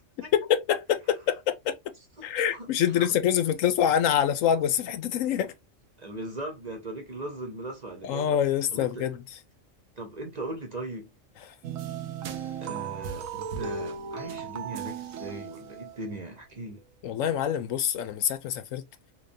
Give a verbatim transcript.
مش انت نفسك رز في تلسوع، انا على صواعك بس في حته تانيه. بالظبط، هتوريك اللوز الملسوع دلوقتي. اه يا طب اسطى انت بجد. طب انت قول لي طيب، آه انت عايش الدنيا هناك ازاي، ولا ايه الدنيا؟ احكي لي. والله يا معلم بص، انا من ساعه ما سافرت